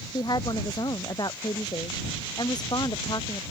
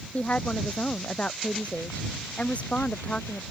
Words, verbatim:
He had one of his own, about Katie's age, and was fond of talking